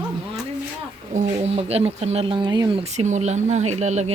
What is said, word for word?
Oo, mag-ano ka na lang ngayon, magsimula na, ilalagay